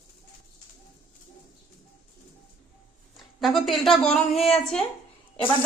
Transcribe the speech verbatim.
দেখো তেলটা গরম হয়ে আছে, এবার